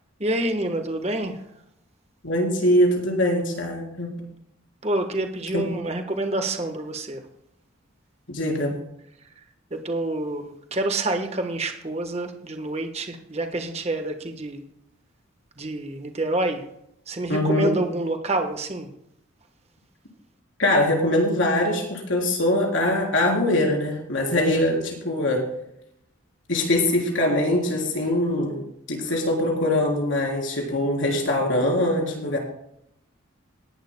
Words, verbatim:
E aí, Nina, tudo bem? Bom dia, tudo bem, Thiago? Pô, eu queria pedir uma Que- recomendação para você. Diga. Eu tô, quero sair com a minha esposa de noite, já que a gente é daqui de, de Niterói. Você me recomenda algum Uhum. local assim? Cara, recomendo vários porque eu sou a, a arrueira, né? Mas aí, tipo, especificamente, assim, o que que vocês estão procurando mais? Tipo, um restaurante, um lugar?